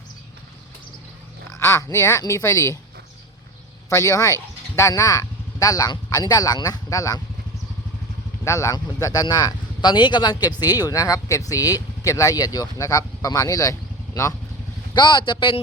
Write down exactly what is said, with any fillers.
อ่ะนี่ฮะมีไฟหลีไฟเลี้ยวให้ด้านหน้าด้านหลังอันนี้ด้านหลังนะด้านหลังด้านหลังด้านหน้าตอนนี้กำลังเก็บสีอยู่นะครับเก็บสีเก็บรายละเอียดอยู่นะครับประมาณนี้เลยเนาะก็จะเป็น